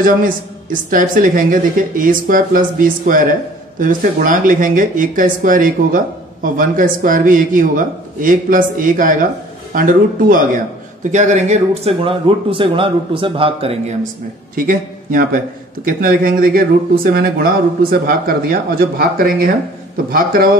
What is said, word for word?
जब हम इस इस टाइप से लिखेंगे, देखिए ए स्क्वायर प्लस बी स्क्वायर है, तो जब इसके गुणांक लिखेंगे एक का स्क्वायर एक होगा और वन का स्क्वायर भी एक ही होगा, तो एक प्लस एक आएगा, अंडर रूट टू आ गया, तो क्या करेंगे रूट से गुणा रूट टू से गुणा रूट टू से भाग करेंगे हम इसमें, ठीक है। यहाँ पे तो कितना लिखेंगे, देखिए रूट टू से मैंने गुणा और रूट टू से भाग कर दिया, और जब भाग करेंगे हम तो भाग करा हुआ